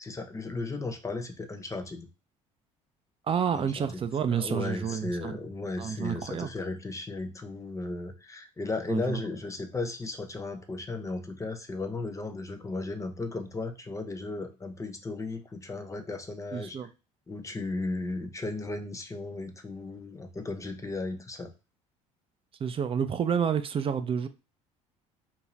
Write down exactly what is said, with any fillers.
C'est ça. Le, le jeu dont je parlais, c'était Uncharted. Ah, Uncharted, Uncharted, ouais, bien sûr, j'ai ouais, joué. c'est C'est un, euh, ouais, un jeu c'est ça te incroyable. fait réfléchir et tout. euh, Et là, et là, je, Mhm. je sais pas s'il sortira un prochain, mais en tout cas, c'est vraiment le genre de jeu que moi j'aime, un peu comme toi, tu vois, des jeux un peu historiques où tu as un vrai Bien personnage, sûr. où tu, tu as une vraie mission et tout, un peu comme G T A et tout ça. C'est sûr. Le problème avec ce genre de jeu,